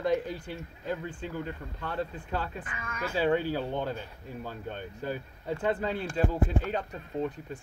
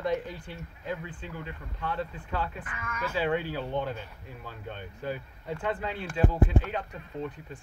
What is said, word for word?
They're eating every single different part of this carcass, but they're eating a lot of it in one go. So a Tasmanian devil can eat up to forty percent